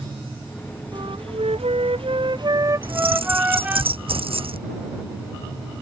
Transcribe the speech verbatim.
(no speech)